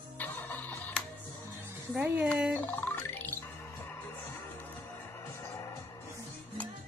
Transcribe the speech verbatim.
Ryan.